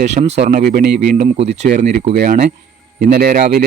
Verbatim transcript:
ശേഷം സ്വർണ്ണ വിപണി വീണ്ടും കുതിച്ചുയർന്നിരിക്കുകയാണ്. ഇന്നലെ രാവിലെ